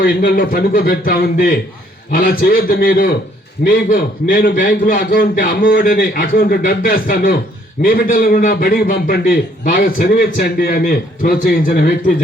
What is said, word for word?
ఇళ్లలో పనుకోబెడతా ఉంది. అలా చేయొద్దు మీరు. మీకు నేను బ్యాంకులో అకౌంట్ అమ్మఒడిని అకౌంట్ డబ్బు వేస్తాను, మీ బిడ్డలు కూడా బడికి పంపండి, బాగా చదివించండి అని ప్రోత్సహించిన వ్యక్తి